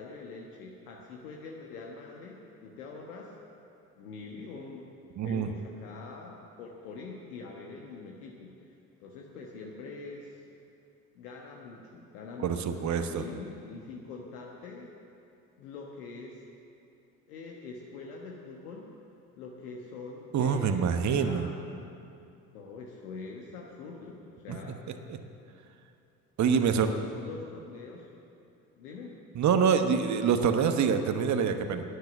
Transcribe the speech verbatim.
Lenci, así jueguen de Real Madrid, tú te ahorras mil y un pesos acá por, por ir y a ver el mismo equipo. Entonces, pues siempre es, gana mucho, gana por mucho. Supuesto. Y, y sin contarte lo que es eh, escuelas de fútbol, lo que son... Oh, me imagino. No, eso es absurdo. O sea... Oye, me son... No, no, los torneos, diga, termínale ya, qué pena.